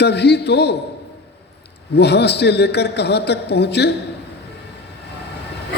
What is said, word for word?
तभी तो वहाँ से लेकर कहाँ तक पहुँचे,